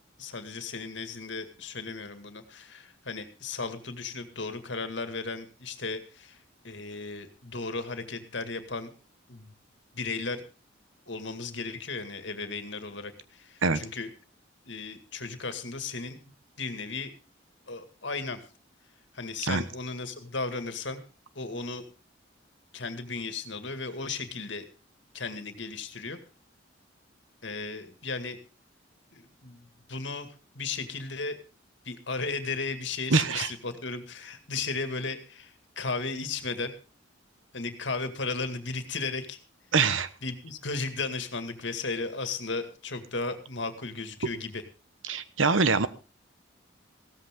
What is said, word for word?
Sadece senin nezdinde söylemiyorum bunu. Hani sağlıklı düşünüp doğru kararlar veren, işte eee, doğru hareketler yapan bireyler olmamız gerekiyor yani ebeveynler olarak. Evet. Çünkü eee, çocuk aslında senin bir nevi a- aynan. Hani sen Evet. ona nasıl davranırsan o onu kendi bünyesine alıyor ve o şekilde kendini geliştiriyor. Eee, yani bunu bir şekilde bir araya dereye bir şeye sıkıştırıp atıyorum dışarıya böyle kahve içmeden hani kahve paralarını biriktirerek bir psikolojik danışmanlık vesaire aslında çok daha makul gözüküyor gibi. Ya öyle ama